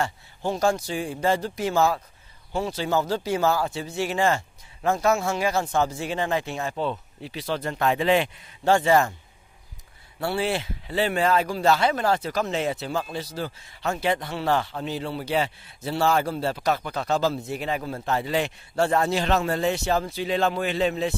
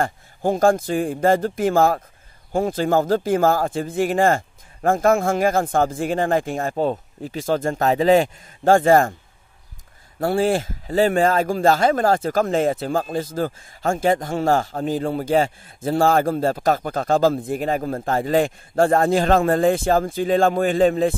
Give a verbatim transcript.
hong kan chui da du pi ma hong chui mau du pi ma a che bi gi na rang kang hang ya kan sa bi gi na nai ting ai po episode jan tai de le da jam nang ni le me ai gum da hai mana che kam le che mak le su hang ket hang na ami long me ge jemna ai gum da pakak pakak ka bam ji ge na gum tai de le da ja ani rang me le siam chui le la moi le le